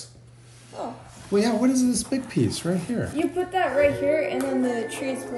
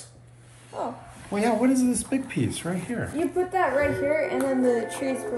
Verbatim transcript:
Oh. Well, yeah, what is this big piece right here? You put that right here, and then the trees.